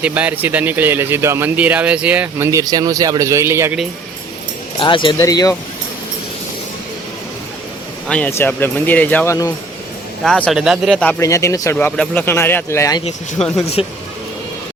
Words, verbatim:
બહાર સીધા નીકળી એટલે સીધો મંદિર આવે છે. મંદિર શેનું છે આપણે જોઈ લઈએ આગળ. આ છે દરિયો, અહીંયા છે આપણે મંદિરે જવાનું. આ સાડે દાદરે તો આપણે ત્યાંથી નથી ચડવું, આપણે અફલખણા રહ્યા એટલે અહીંથી ચડવાનું છે.